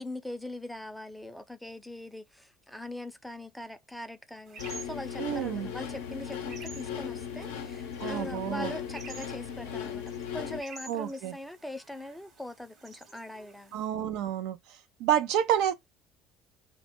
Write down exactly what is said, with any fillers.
ఇన్ని కేజీలు ఇవి తేవాలి. ఒక కేజీ ఇది ఆనియన్స్ కానీ, కర క్యారెట్ కానీ సో, వాళ్ళు చెప్తారనమాట. వాళ్ళు చెప్పింది చెప్పినట్టు తీసుకొనొస్తే ఆహ్, ఓహో! వాళ్ళు చక్కగా చేసి పెడతారనమాట. కొంచెం ఏమాత్రం మిస్ ఓకే. అయినా టేస్ట్ అనేది పోతది కొంచెం ఆడ, ఈడ అని. అవునవును. బడ్జెట్ అనేది